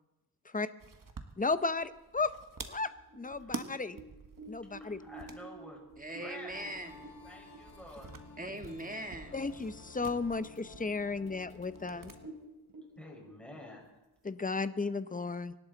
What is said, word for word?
Pray. Nobody. Oh, nobody. Nobody. I know what. Amen. Thank you, Lord. Amen. Thank you so much for sharing that with us. Amen. To God be the glory.